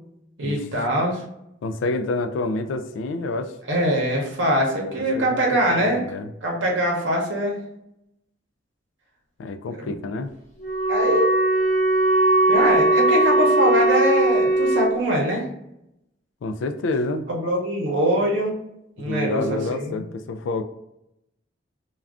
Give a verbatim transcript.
e tal. Consegue entrar na tua mente assim, eu acho. É, é fácil. É porque Deve o ser cara pegar, complicado né? O mesmo. cara pegar fácil é. Aí complica, né? Aí, já é. É porque cabo folgado é. Tu sabe como é, né? Com certeza. Abre logo um olho, um Não dá um negócio negócio, a assim. pessoa for